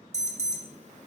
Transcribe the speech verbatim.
(no speech)